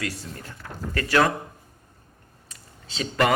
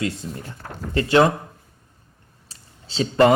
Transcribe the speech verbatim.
수 있습니다. 됐죠? 십 번